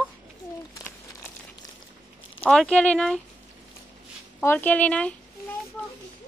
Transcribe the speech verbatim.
और क्या लेना है? और क्या लेना है?